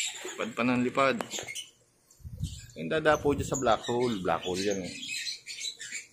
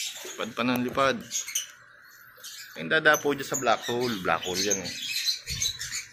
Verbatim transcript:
Lipad pa ng lipad. Yung dadapo dyan sa black hole. Black hole yan eh.